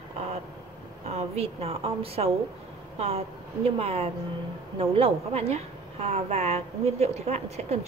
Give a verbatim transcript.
uh, uh, vịt nó om sấu uh, nhưng mà nấu lẩu các bạn nhé. À, và nguyên liệu thì các bạn sẽ cần